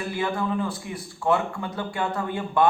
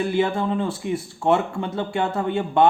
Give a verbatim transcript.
लिया था उन्होंने, उसकी कॉर्क मतलब क्या था भैया,